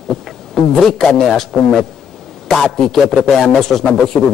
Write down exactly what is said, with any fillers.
βρήκανε ας πούμε κάτι και έπρεπε αμέσως να μπω χειρουργία.